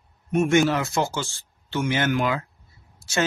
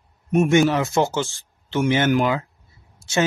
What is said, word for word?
Moving our focus to Myanmar, China